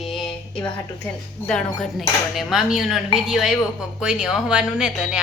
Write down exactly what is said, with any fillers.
એવા હાટું થઈને દાણો કાઢ નાખ્યો ને મામીઓનો વિડીયો આવ્યો કોઈને અહવાનું ને તને